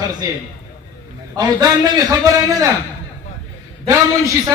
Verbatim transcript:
او دا نوې خبره نه ده، دا منشي